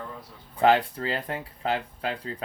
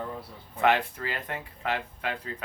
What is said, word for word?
five three, I think. Five five three.